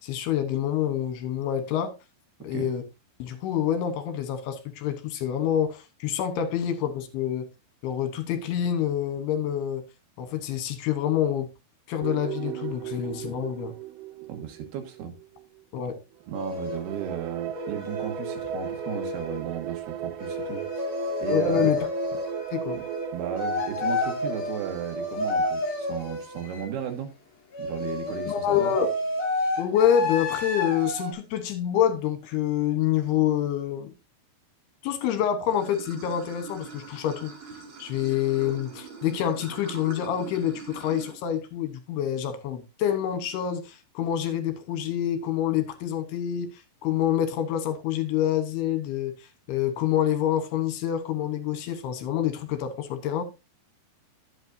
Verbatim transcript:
c'est sûr, il y a des moments où je vais moins être là. Ok. Et, euh, et du coup, ouais, non, par contre, les infrastructures et tout, c'est vraiment. Tu sens que tu as payé, quoi, parce que genre, tout est clean, euh, même. euh, en fait, c'est situé vraiment au cœur de la ville et tout, donc c'est c'est vraiment bien. Ah bah, c'est top ça. Ouais. Non, bah, de vrai, euh, les bons campus, c'est trop important aussi, avoir une bonne ambiance sur le campus et tout. Et, Ouais, même euh, les personnalités, quoi. bah, ouais. Et ton entreprise, à toi, elle est comment un peu? Tu te sens, tu te sens vraiment bien là-dedans? Genre, les, les collègues sont sympas? Euh, ouais, ben après, euh, c'est une toute petite boîte, donc euh, niveau. euh, Tout ce que je vais apprendre, en fait, c'est hyper intéressant parce que je touche à tout. Je vais... Dès qu'il y a un petit truc, ils vont me dire, ah ok, ben, tu peux travailler sur ça et tout. Et du coup, ben, j'apprends tellement de choses, comment gérer des projets, comment les présenter, comment mettre en place un projet de A à Z, euh, euh, comment aller voir un fournisseur, comment négocier. Enfin, c'est vraiment des trucs que tu apprends sur le terrain.